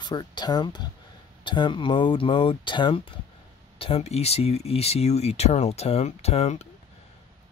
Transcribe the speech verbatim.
for temp, temp, mode, mode, temp, temp, E C U, E C U, eternal temp, temp,